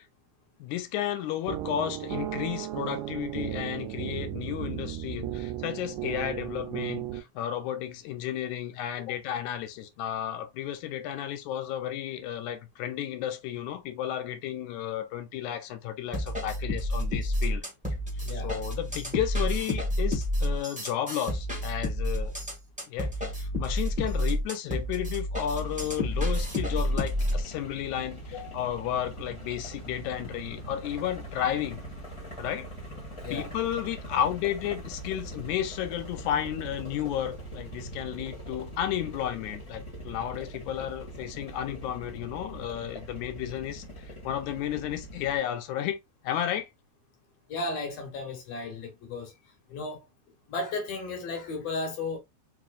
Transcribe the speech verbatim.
This can lower cost, increase productivity, and create new industries such as A I development, uh, robotics engineering, and data analysis. Now, previously, data analysis was a very uh, like trending industry. You know, people are getting uh, twenty lakhs and thirty lakhs of packages on this field. Yeah. So the biggest worry is uh, job loss, as uh, yeah, machines can replace repetitive or uh, low skill jobs like assembly line or work like basic data entry or even driving, right? Yeah. People with outdated skills may struggle to find uh, new work. Like this can lead to unemployment. Like nowadays, people are facing unemployment. You know, uh, the main reason is one of the main reason is A I also, right? Am I right? Yeah, like sometimes it's like, like because you know, but the thing is like people are so